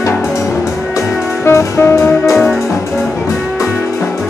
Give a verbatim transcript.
(no speech)